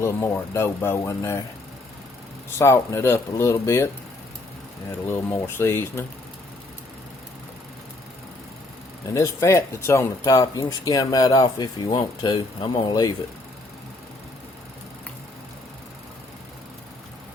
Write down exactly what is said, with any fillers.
A little more adobo in there. Salting it up a little bit. Add a little more seasoning. And this fat that's on the top, you can skim that off if you want to. I'm going to leave it.